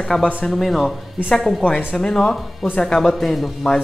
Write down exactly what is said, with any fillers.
acaba sendo menor. E se a concorrência é menor, você acaba tendo mais